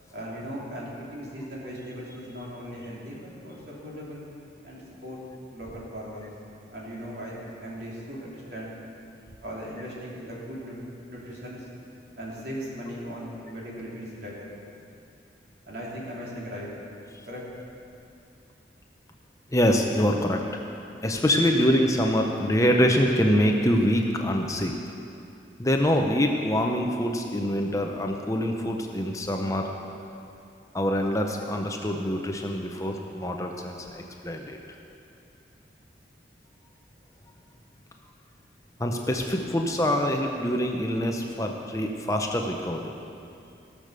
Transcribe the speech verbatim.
And you know, alternating sees the vegetables is not only healthy but also affordable and support local farmers. And you know, I think families should understand how the investing in the good nu- nutrition and saves money on medical needs later. And I think I'm saying right, correct? Yes, you are correct. Especially during summer, dehydration can make you weak and sick. They know eat warming foods in winter and cooling foods in summer. Our elders understood nutrition before modern science explained it. And specific foods are help during illness for re- faster recovery.